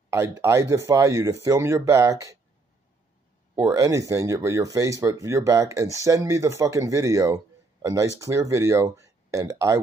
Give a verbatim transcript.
I, I defy you to film your back or anything, your, your face, but your back, and send me the fucking video, a nice clear video, and I